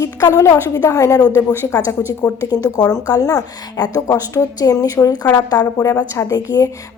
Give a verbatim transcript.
শীতকাল হলে অসুবিধা হয় না রোদে বসে কাচাকুচি করতে, কিন্তু গরমকাল না এত কষ্ট হচ্ছে, এমনি শরীর খারাপ, তার উপরে আবার ছাদে গিয়ে